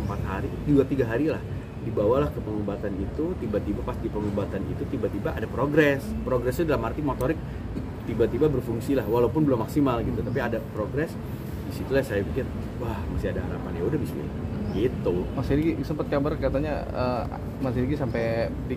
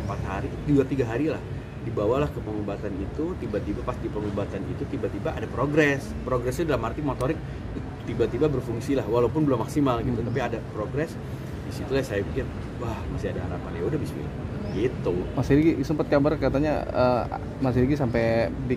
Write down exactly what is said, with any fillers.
empat hari, dua tiga hari lah, dibawalah ke pengobatan itu. Tiba-tiba pas di pengobatan itu tiba-tiba ada progres. Progresnya dalam arti motorik tiba-tiba berfungsi lah, walaupun belum maksimal gitu, tapi ada progres. Disitulah saya pikir, wah masih ada harapan, ya udah bismillah gitu. Mas Riki sempat kabar katanya uh, Mas Riki sampai